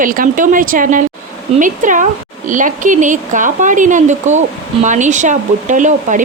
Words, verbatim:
Welcome to my channel. మిత్ర లక్కీని కాపాడినందుకు మనీషా బుట్టలో పడి